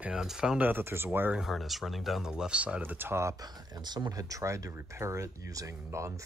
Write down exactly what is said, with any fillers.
and found out that there's a wiring harness running down the left side of the top, and someone had tried to repair it using non